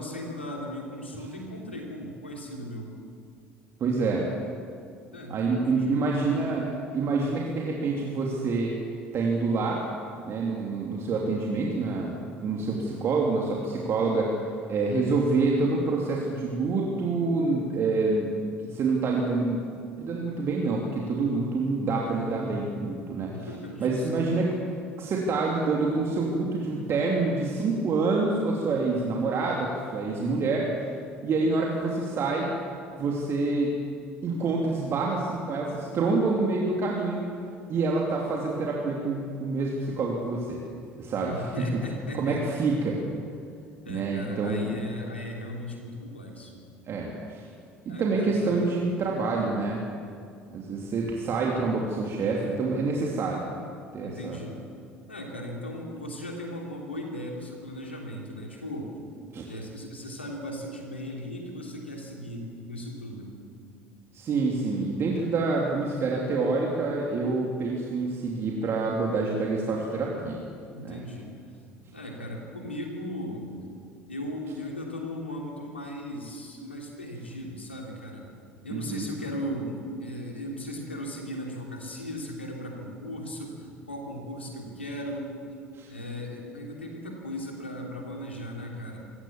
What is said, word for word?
saindo da, da minha consulta, encontrei com um conhecido meu. Pois é. é. Aí imagina, imagina que de repente você está indo lá, né, no, no seu atendimento, na, no seu psicólogo, na sua psicóloga, é, resolver todo um processo de luto, é, você não está lidando, lidando muito bem não, porque todo luto não dá para lidar bem com luto, né? Mas imagina que você está lidando com o seu luto de um término de cinco anos com a sua ex-namorada, sua ex-mulher, e aí na hora que você sai, você encontra, esbarra com ela, se tromba no meio do caminho, e ela está fazendo terapia com o mesmo psicólogo que você, sabe? Como é que fica? Né? Então, aí é realmente muito complexo. É. E também questão de trabalho, né? Às vezes você sai para uma pessoa chefe, então é necessário ter essa... Entendi. É, cara, então você já tem uma, uma boa ideia do seu planejamento, né? Tipo, você sabe bastante bem a linha que você quer seguir nisso tudo. Sim, sim. Dentro da minha esfera teórica, eu penso em seguir para a abordagem da gestalt terapia. Entendi. É, cara, comigo, eu, eu ainda estou num âmbito mais, mais perdido, sabe, cara? Eu não sei se eu quero, é, eu não sei se eu quero seguir na advocacia, se eu quero ir para concurso, qual concurso que eu quero. É, ainda tem muita coisa para planejar, né, cara?